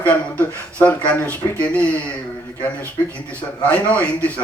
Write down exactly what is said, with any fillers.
Can sir, can you speak any? Can you speak Hindi, sir? I know Hindi, sir.